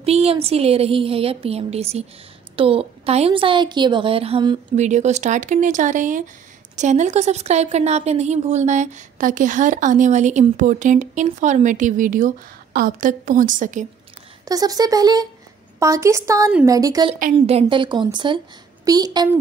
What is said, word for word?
PMC ले रही है या पीएमडीसी। तो टाइम ज़ाया किए बगैर हम वीडियो को स्टार्ट करने जा रहे हैं। चैनल को सब्सक्राइब करना आपने नहीं भूलना है ताकि हर आने वाली इम्पोर्टेंट इन्फॉर्मेटिव वीडियो आप तक पहुंच सके। तो सबसे पहले Pakistan medical and dental council P M